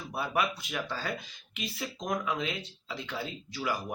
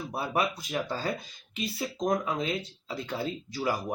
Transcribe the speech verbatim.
बार बार पूछा जाता है कि इससे कौन अंग्रेज अधिकारी जुड़ा हुआ